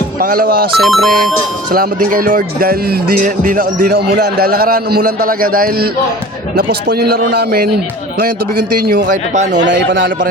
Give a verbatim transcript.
Pangalawa, siyempre, salamat din kay Lord dahil di, di, na, di na umulan. Dahil nakaraan, umulan talaga dahil napospon yung laro namin. Ngayon, to be continue, kahit paano, naipanalo pa rin.